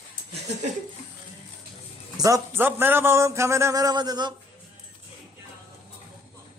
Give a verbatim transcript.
Zap zap merhaba oğlum, kamera merhaba de zap.